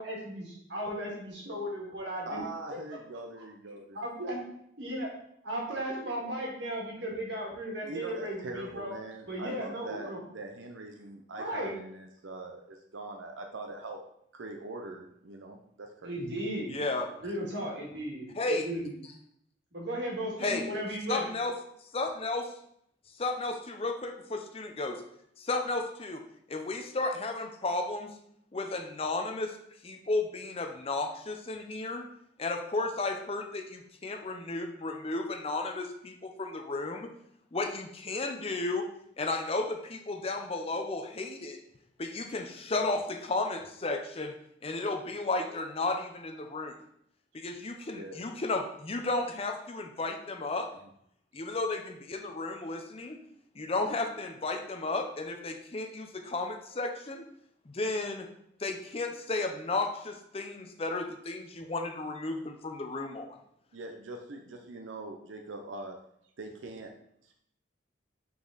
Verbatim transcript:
actually be I was actually be showing him what I do. Ah, there you go, there you go. There I you flash, go. yeah, I flash my mic now because they got rid of that You know hand that's raising thing, terrible, bro. man. But I yeah, love no, that um, that hand raising icon, right. and it's uh it's gone. I, I thought it helped create order. You know, that's It crazy. did. Yeah. Real talk, it did. Hey. It really did. But go ahead, bro. Student, hey, whatever you something ready. else. Something else. Something else too. Real quick before student goes. Something else too. If we start having problems with anonymous people being obnoxious in here, and of course I've heard that you can't remove remove anonymous people from the room. What you can do, and I know the people down below will hate it, but you can shut off the comments section, and it'll be like they're not even in the room. Because you can, yeah. you can, uh, you don't have to invite them up, even though they can be in the room listening. You don't have to invite them up, and if they can't use the comments section, then they can't say obnoxious things that are the things you wanted to remove them from the room on. Yeah, just so, just so you know, Jacob, uh, they can't